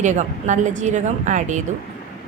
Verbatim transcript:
ജീരകം നല്ല ജീരകം ആഡ് ചെയ്തു.